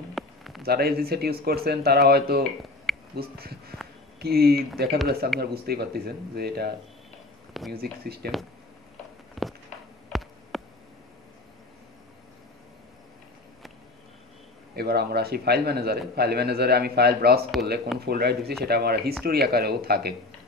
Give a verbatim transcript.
যারা AG set use করছেন তারা হয়তো বুঝতে কি দেখা যাচ্ছে আপনারা বুঝতেই পারতেছেন যে এটা মিউজিক সিস্টেম। এবার আমরা আসি ফাইল ম্যানেজারে। ফাইল ম্যানেজারে আমি ফাইল ব্রাউজ করলে কোন ফোল্ডারে ঢুকছি সেটা আমার হিস্টোরি আকারেও থাকে।